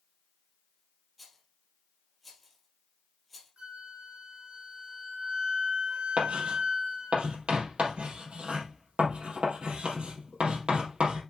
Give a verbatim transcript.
(no speech)